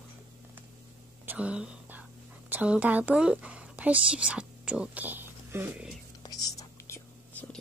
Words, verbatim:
정답. 정답은 팔십사 쪽에. 음, 팔십사 쪽.